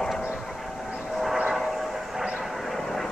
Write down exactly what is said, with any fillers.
(no speech)